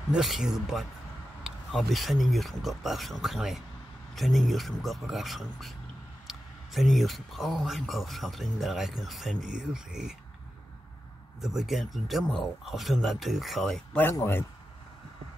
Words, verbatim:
miss you, but I'll be sending you some good blessings, okay? Sending you some good blessings. Sending you some, oh, I know something that I can send you, the, the beginning demo. I'll send that to you, Kelly. But anyway,